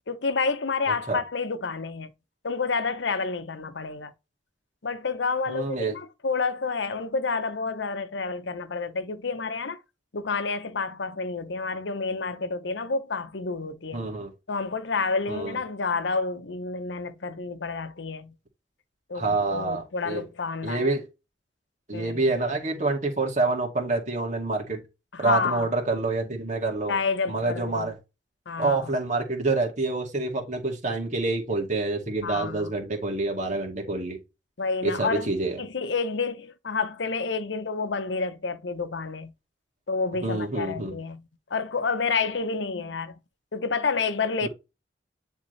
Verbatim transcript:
क्योंकि भाई तुम्हारे अच्छा। आसपास में ही दुकानें हैं, तुमको ज्यादा ट्रैवल नहीं करना पड़ेगा। बट गांव वालों के हम्म लिए ये ना थोड़ा सा है, उनको ज्यादा बहुत ज्यादा ट्रैवल करना पड़ जाता है, क्योंकि हमारे यहाँ ना दुकानें ऐसे पास पास में नहीं होती, हमारी जो मेन मार्केट होती है ना वो काफी दूर होती है। हम्म हम्म तो हमको ट्रैवलिंग में ना हम्म, ज्यादा वो मेहनत करनी पड़ जाती है, तो वो हाँ, थोड़ा ये ये नुकसानदायक। भी ये हम्म। भी है ना कि ट्वेंटी फोर सेवन ओपन रहती है ऑनलाइन मार्केट। रात में हाँ, ऑर्डर कर लो या दिन में कर लो। चाहे जब मगर जो करो। मार हाँ। ऑफलाइन मार्केट जो रहती है वो सिर्फ अपने कुछ टाइम के लिए ही खोलते हैं, जैसे कि दस दस हाँ घंटे खोल लिया, बारह घंटे खोल ली। वही ये ना, और सारी चीजें हैं। किसी एक दिन, हफ्ते में एक दिन तो वो बंद ही रखते हैं अपनी दुकानें, तो वो भी हम्म समस्या हम्म रहती है। हम्म और वैरायटी भी नहीं है यार, क्योंकि पता है मैं एक बार ले